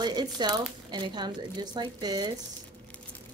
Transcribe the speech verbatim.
itself, and it comes just like this.